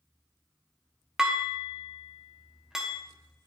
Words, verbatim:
(no speech)